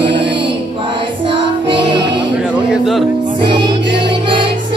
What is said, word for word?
Sing, voice of faith.